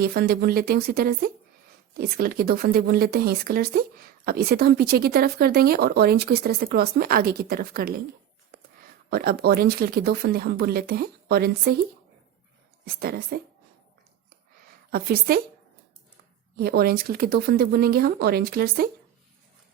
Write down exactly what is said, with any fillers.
ये फंदे बुन लेते हैं उसी तरह से। तो इस कलर के दो फंदे बुन लेते हैं इस कलर से। अब इसे तो हम पीछे की तरफ कर देंगे और ऑरेंज को इस तरह से क्रॉस में आगे की तरफ कर लेंगे। और अब ऑरेंज कलर के दो फंदे हम बुन लेते हैं ऑरेंज से ही इस तरह से। अब फिर से ये ऑरेंज कलर के दो फंदे बुनेंगे हम ऑरेंज कलर से